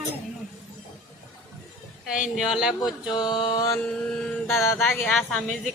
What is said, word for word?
এই নিয়লে বচন দাদা দাগে আসামি